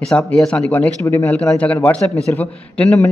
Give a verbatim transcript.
हिसाब ये असां जेको नेक्स्ट वीडियो में हल कंदासीं, छाकाणि व्हाट्सएप में सिर्फ़ु टिनि मिनट